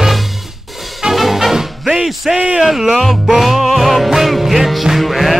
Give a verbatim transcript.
They say a love bug will get you